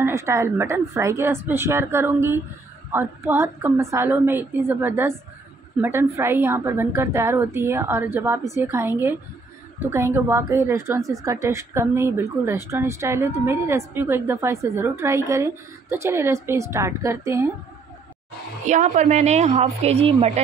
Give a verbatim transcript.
Style mutton fry की recipe share करूंगी और बहुत कम मसालों में इतनी ज़बरदस्त मटन फ्राई यहाँ पर बनकर तैयार होती है और जब आप इसे खाएंगे तो कहेंगे वाकई रेस्टोरेंट से इसका टेस्ट कम नहीं, बिल्कुल रेस्टोरेंट स्टाइल है। तो मेरी रेसिपी को एक दफ़ा इसे ज़रूर ट्राई करें। तो चलिए रेसिपी स्टार्ट करते हैं। यहाँ पर मैंने हाफ़ के जी मटन